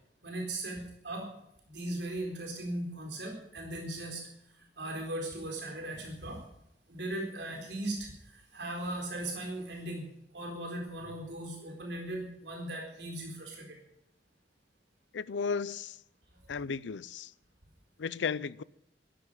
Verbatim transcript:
when it set up these very interesting concept and then just uh, reverts to a standard action plot? Did it uh, at least have a satisfying ending, or was it one of those open-ended one that leaves you frustrated? It was ambiguous, which can be good.